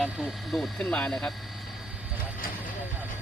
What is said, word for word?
ถูกดูดขึ้นมานะครับ